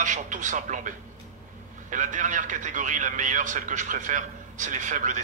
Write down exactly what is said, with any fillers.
en tous un plan B. Et la dernière catégorie, la meilleure, celle que je préfère, c'est les faibles des